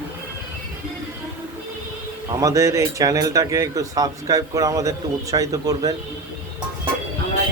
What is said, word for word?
আমাদের এই চ্যানেলটাকে একটু সাবস্ক্রাইব করে আমাদের একটু উৎসাহিত করবেন।